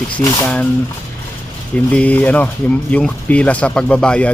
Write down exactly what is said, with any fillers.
siksikan, hindi ano yung, yung pila sa pagbabayad